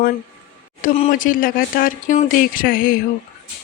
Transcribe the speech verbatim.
तुम मुझे लगातार क्यों देख रहे हो?